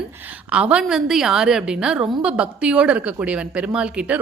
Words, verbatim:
அவன் வந்து யாரு அப்படின்னா ரொம்ப பக்தியோடு இருக்கக்கூடியவன், பெருமாள் கிட்ட